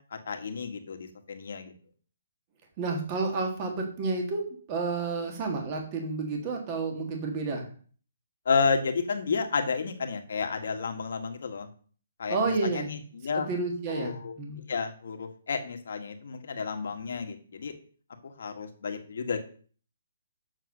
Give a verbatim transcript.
kata ini gitu di Slovenia gitu. Nah, kalau alfabetnya itu, eee, sama Latin begitu atau mungkin berbeda? Eee, jadi kan dia ada ini kan ya, kayak ada lambang-lambang gitu loh. Kayak Oh, iya misalnya iya, nih dia seperti Rusia ya? huruf Mhm. iya, huruf E misalnya itu mungkin ada lambangnya gitu. Jadi aku harus belajar itu juga.